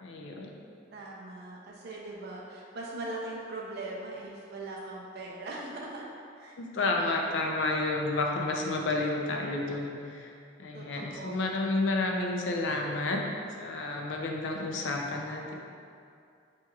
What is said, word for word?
Ayun. Tama, kasi 'di ba, mas malaking problema is wala kang pera. Tama, tama yun baka mas mabalin tayo dun. Ayan, so Totoo. maraming maraming salamat sa magandang usapan natin.